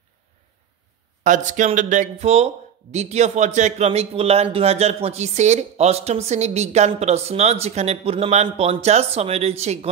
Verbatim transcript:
আজকে আমরা দেখব দ্বিতীয় পর্যায়ে ক্রমিক মূল্যায়ন দু হাজার পঁচিশের অষ্টম শ্রেণী বিজ্ঞান প্রশ্ন, যেখানে পূর্ণমান পঞ্চাশ, সময় রয়েছে